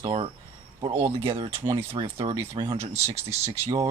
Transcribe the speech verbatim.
start, but altogether twenty-three of thirty, three hundred sixty-six yards.